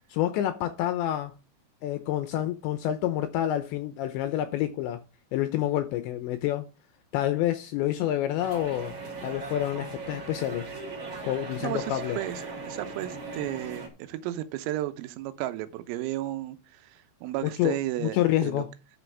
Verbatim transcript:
Supongo que la patada eh, con, san- con salto mortal al fin, al final de la película, el último golpe que metió, tal vez lo hizo de verdad o tal vez fueron efectos especiales con, No, utilizando eso sí fue, cable. esa fue este, efectos especiales utilizando cable, porque veo un, un Mucho, backstage mucho de, de lo que, riesgo.